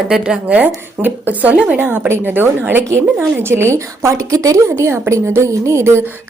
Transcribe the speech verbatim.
வந்துடுறாங்க. இங்க சொல்ல வேணாம் அப்படின்னதும், நாளைக்கு என்ன நாள் அஞ்சலி, பாட்டிக்கு தெரியாதே அப்படின்னதும், என்ன இது